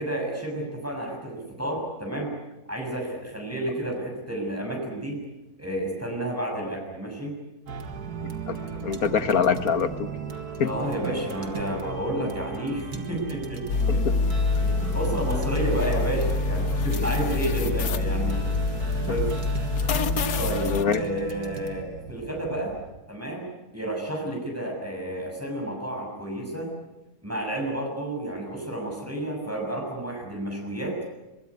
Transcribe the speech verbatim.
كده شبه اتفقنا على حته الفطار، تمام. عايز اخلي لي كده بحته الاماكن دي آه، استناها بعد الاكل، ماشي. انت داخل على الاكل على طول. اه يا باشا، ما انت بقول لك يعني اسره مصريه بقى يا باشا، يعني مش عايز ايه غير ده يعني. بس طيب آه، في الغدا بقى، تمام. يرشح لي كده آه، اسامي مطاعم كويسه، مع العلم برضه يعني اسره مصريه، فيبقى رقم واحد المشويات،